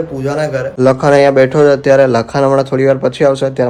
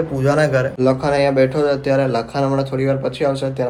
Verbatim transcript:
પૂજાના ઘરે. લખન અહીંયા બેઠો છે અત્યારે. લખન હમણાં થોડી વાર પછી આવશે. ત્યારે